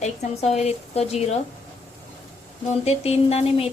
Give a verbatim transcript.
एक चमचा होईल इतकं जिरं, दोन ते तीन दाणे मेथी